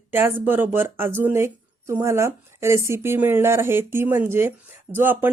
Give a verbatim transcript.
त्याचबरोबर अजून एक तुम्हाला रेसिपी मिळणार आहे, ती म्हणजे जो आपण